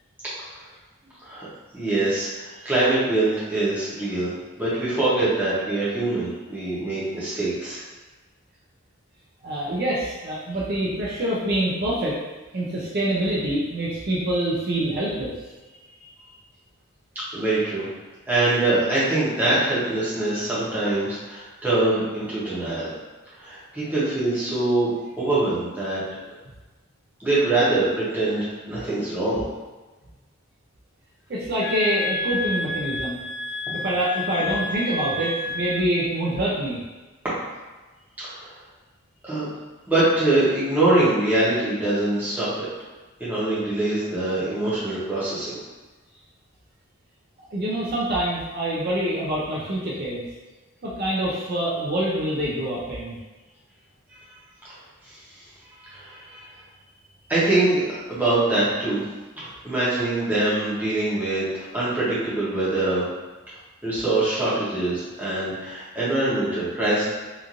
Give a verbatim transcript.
Yes, climate guilt is real, but we forget that we are human. We make mistakes. Uh, yes, uh, but the pressure of being perfect in sustainability makes people feel helpless. Very true. And uh, I think that helplessness sometimes turn into denial. People feel so overwhelmed that they'd rather pretend nothing's wrong. It's like a, a coping mechanism. If I if I don't think about it, maybe it won't hurt me. Uh, but uh, ignoring reality doesn't stop it. It only delays the emotional processing. You know, sometimes I worry about my future kids. What kind of uh, world will they grow up in? I think about that too. Imagining them dealing with unpredictable weather, resource shortages, and environmental crises.